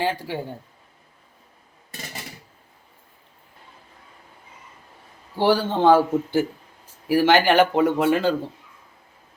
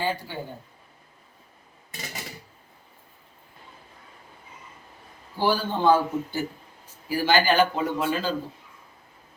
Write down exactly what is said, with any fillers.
நேரத்துக்கு வேகாது. கோதுமை மாவு புட்டு இது மாதிரி நல்லா பொழு பொழுன்னு இருக்கும்.